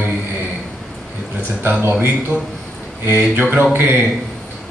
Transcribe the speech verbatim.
Eh, presentando a Víctor. Eh, yo creo que